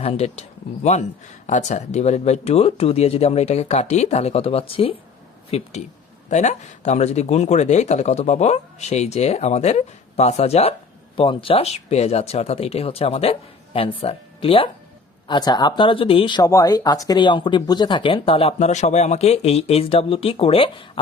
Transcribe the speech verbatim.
Hundred one. আচ্ছা, divided by two, two দিয়ে যদি আমরা এটাকে কাটি তাহলে কত পাচ্ছি? ফিফটি, তাই না? তো আমরা যদি গুণ করে দেই তাহলে কত পাবো? সেই যে আমাদের পাঁচ হাজার পঞ্চাশ পেয়ে যাচ্ছে, অর্থাৎ এটাই হচ্ছে আমাদের অ্যান্সার। ক্লিয়ার? আচ্ছা, আপনারা যদি সবাই আজকের এই অঙ্কটি বুঝে থাকেন তাহলে আপনারা সবাই আমাকে এই এইচ ডাব্লিউটি করে